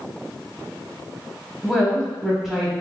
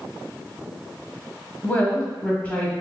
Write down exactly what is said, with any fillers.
Well, replied